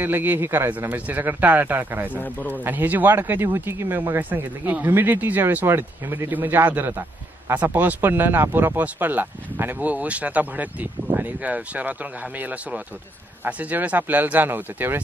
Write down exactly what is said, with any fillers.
लगे हे करायचं ना, म्हणजे त्याच्याकडे टाळाटाळ करायचं. बरोबर. आणि ह्याची वाढ कधी होती की मी मग सांगितलं की ह्युमिडिटी ज्यावेळेस वाढते, ह्युमिडिटी म्हणजे आर्द्रता, असा पाऊस पडणं ना, अपुरा पाऊस पडला आणि उष्णता भडकती आणि शरीरातून घाम यायला सुरुवात होते, असं ज्यावेळेस आपल्याला जाणवतं त्यावेळेस